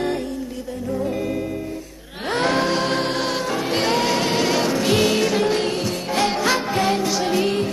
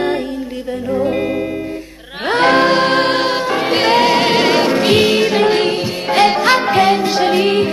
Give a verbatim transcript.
Rein, liebe Not.